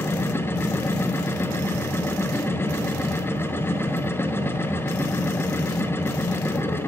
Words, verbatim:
(no speech)